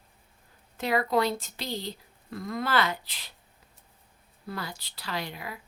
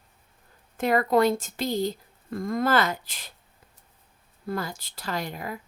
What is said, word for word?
they're going to be much, much tighter.